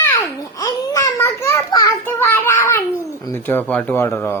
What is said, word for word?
എന്നിട്ടോ പാട്ട് പാടറോ?